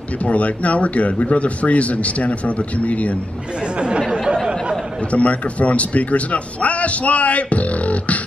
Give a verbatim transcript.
People were like, no, we're good. We'd rather freeze and stand in front of a comedian with a microphone, speakers, and a flashlight.